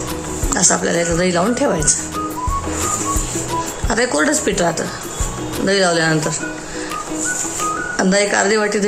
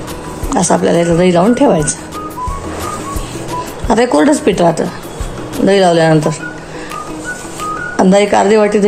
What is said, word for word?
असं आपल्याला दही लावून ठेवायचं. आता कोरडंच पीठ राहतं दही लावल्यानंतर. अंदा एक अर्धी वाटी